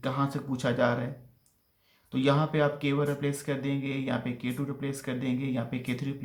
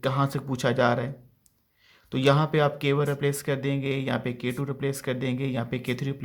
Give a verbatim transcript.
कहाँ से पूछा जा रहा है। तो यहाँ पे आप के वन रिप्लेस कर देंगे, यहाँ पे के टू रिप्लेस कर देंगे, यहाँ पे के थ्री